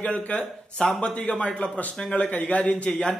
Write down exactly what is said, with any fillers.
ൾക്ക് സാമ്പത്തികമായിട്ടുള്ള പ്രശ്നങ്ങൾ കൈകാര്യം ചെയ്യാൻ